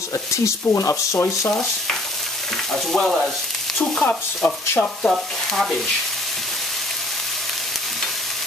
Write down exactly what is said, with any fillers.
a teaspoon of soy sauce, as well as two cups of chopped up cabbage.